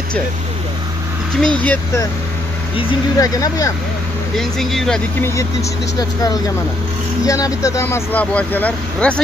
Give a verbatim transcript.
ikki ming yetti. Benzinga yuragina bu ham. Benzinga yuradi. ikki ming yettinchi yilda ishlab chiqarilgan mana. Yana bitta Damas Labo akalar.